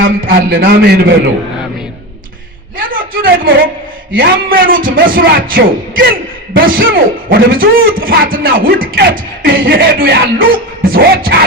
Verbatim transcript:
ያምጣልን። አሜን በሉ። ሌሎቹ ደግሞ ያመኑት መስሏቸው ግን በስሙ ወደ ብዙ ጥፋትና ውድቀት እየሄዱ ያሉ ብዙዎች